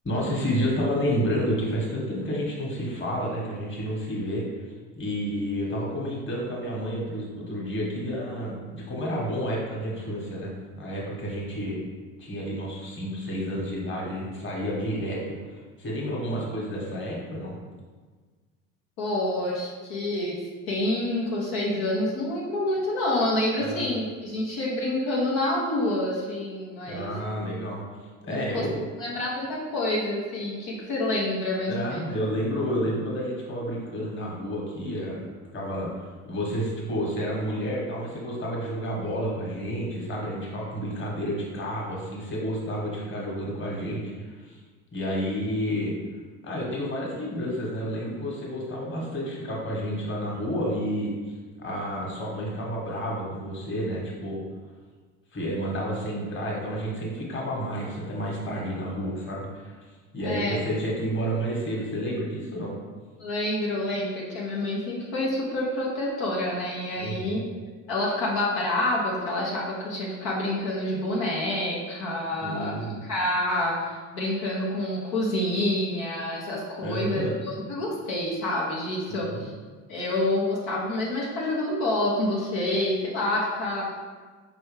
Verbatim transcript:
Nossa, esses dias eu tava lembrando aqui, faz tanto tempo que a gente não se fala, né? Que a gente não se vê. E eu tava comentando com a minha mãe outro, outro dia aqui da, de como era bom a época da infância, né? A época que a gente tinha ali nossos cinco, seis anos de idade, a gente saía direto. Você lembra algumas coisas dessa época, não? Pô, acho que cinco, seis anos, não lembro muito, não. Eu lembro, É. assim, a gente ia brincando na rua, assim, mas Ah, legal. não É, consigo eu, lembrar muita coisa, assim. O que que você lembra, mais ou é, menos? eu lembro, eu lembro quando a gente ficava brincando na rua aqui, é, ficava, você, tipo, você era mulher e tal, mas você gostava de jogar bola com a gente, sabe? A gente ficava com brincadeira de carro, assim, você gostava de ficar jogando com a gente. E aí, ah, eu tenho várias lembranças, né? Eu lembro que você gostava bastante de ficar com a gente lá na rua e a sua mãe ficava brava com você, né? Tipo, fe- mandava você entrar, então a gente sempre ficava mais, até mais tarde na rua, sabe? E aí É, você tinha que ir embora mais cedo. Você lembra disso ou não? lembro, lembro que a minha mãe sempre foi super protetora, né? E aí Uhum. ela ficava brava porque ela achava que eu tinha que ficar brincando de boneca, Hum. ficar brincando com cozinha, essas coisas. Aham. Eu nunca gostei, sabe, disso. Uhum. Eu gostava mesmo de ficar jogando bola com você, sei lá, ficar.